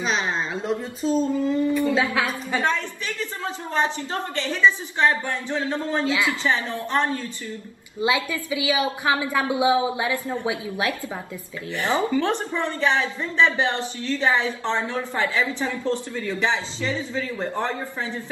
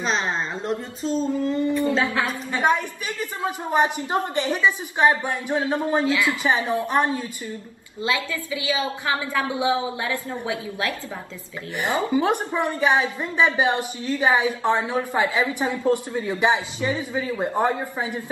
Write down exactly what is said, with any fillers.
I love you too. Guys, thank you so much for watching. Don't forget, hit the subscribe button. Join the number one YouTube yeah. channel on YouTube. Like this video, comment down below, let us know what you liked about this video. Most importantly, guys, ring that bell so you guys are notified every time we post a video. Guys, share this video with all your friends and family.